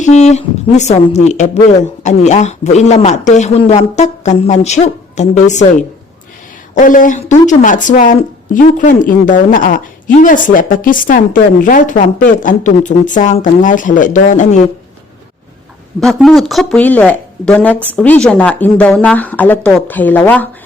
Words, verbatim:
hi ni som ni April ani a vo in lama te hunwam tak kan man cheu kan be sei ole tun chuma chuan Ukraine in dawna a U S le Pakistan ten ral thwam pek an tum chung chang kan ngai thale don ani Bakhmut khopui le Donetsk region a in dawna ala top theilawa